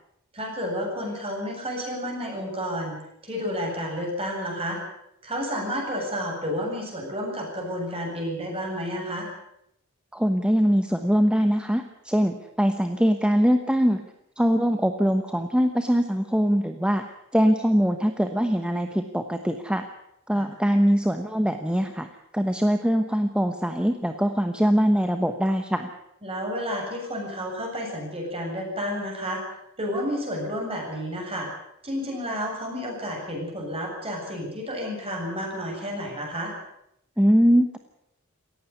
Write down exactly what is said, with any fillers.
ถ้าเกิดว่าคนเขาไม่ค่อยเชื่อมั่นในองค์กรที่ดูแลการเลือกตั้งล่ะคะเขาสามารถตรวจสอบหรือว่ามีส่วนร่วมกับกระบวนการเองได้บ้างไหมอะคะคนก็ยังมีส่วนร่วมได้นะคะ เช่น ไปสังเกตการเลือกตั้ง เข้าร่วมอบรมของภาคประชาสังคม หรือว่าแจ้งข้อมูลถ้าเกิดว่าเห็นอะไรผิดปกติค่ะ ก็การมีส่วนร่วมแบบนี้ค่ะ ก็จะช่วยเพิ่มความโปร่งใสแล้วก็ความเชื่อมั่นในระบบได้ค่ะ แล้วเวลาที่คนเขาเข้าไปสังเกตการเลือกตั้งนะคะหรือว่ามีส่วนร่วมแบบนี้นะคะจริงๆแล้วเขามีโอกาสเห็นผลลัพธ์จากสิ่งที่ตัวเองทำมากน้อยแค่ไหนล่ะคะอืม